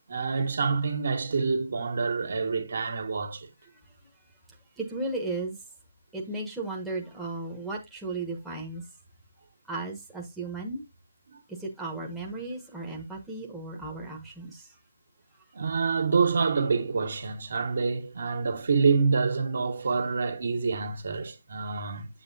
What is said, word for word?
Uh, it's something I still ponder every time I watch it. It really is. It makes you wonder uh, what truly defines us as human. Is it our memories, our empathy, or our actions? Uh, those are the big questions, aren't they? And the film doesn't offer uh, easy answers. Um,